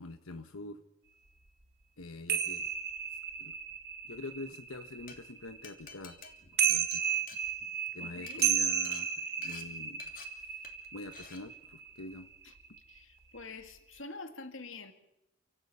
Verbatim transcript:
o en extremo sur, eh, ya que yo creo que el Santiago se limita simplemente a picar, que no es comida muy, muy artesanal, que digamos. Pues suena bastante bien.